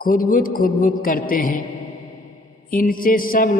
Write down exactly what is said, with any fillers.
खुदबुद खुदबुद करते हैं। इनसे सब